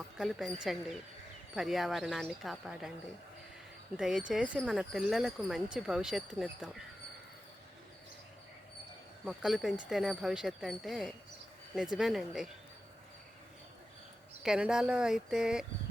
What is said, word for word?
మొక్కలు పెంచండి, పర్యావరణాన్ని కాపాడండి. దయచేసి మన పిల్లలకు మంచి భవిష్యత్తునిద్దాం. మొక్కలు పెంచితేనే భవిష్యత్తు అంటే నిజమేనండి. కెనడాలో అయితే